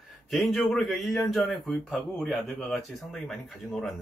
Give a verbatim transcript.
개인적으로 일 년 전에 구입하고 우리 아들과 같이 상당히 많이 가지고 놀았는데